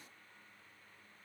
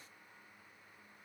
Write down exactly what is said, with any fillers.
(no speech)